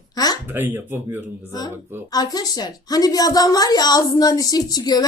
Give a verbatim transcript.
Ha? Ben yapamıyorum mesela bak. Arkadaşlar hani bir adam var ya ağzından şey çıkıyor.